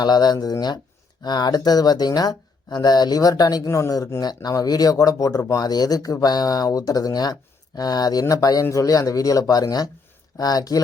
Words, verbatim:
நல்லா தான் இருந்ததுங்க. அடுத்தது பார்த்திங்கன்னா அந்த லிவர் டானிக்னு ஒன்று இருக்குங்க, நம்ம வீடியோ கூட போட்டிருப்போம். அது எதுக்கு ப ஊற்றுறதுங்க, அது என்ன பயன்னு சொல்லி அந்த வீடியோவில் பாருங்கள். கீழே